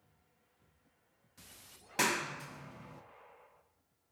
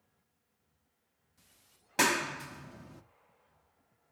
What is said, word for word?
(no speech)